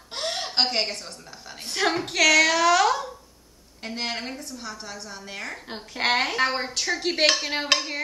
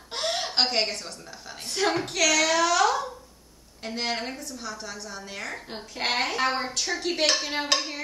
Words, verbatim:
Okay, I guess it wasn't that funny. Some kale. And then I'm going to put some hot dogs on there. Okay. Our turkey bacon over here.